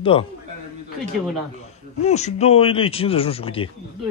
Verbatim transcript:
Da. Câte una? Nu știu, două lei cincizeci, nu știu cât e.